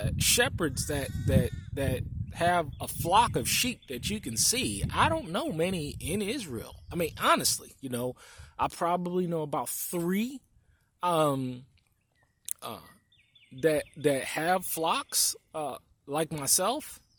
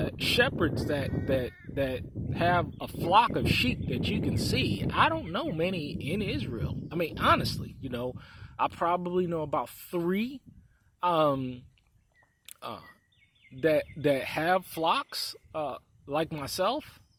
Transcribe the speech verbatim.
shepherds that that that have a flock of sheep that you can see. I don't know many in Israel. I mean, honestly, you know, I probably know about three um, uh, that that have flocks uh, like myself.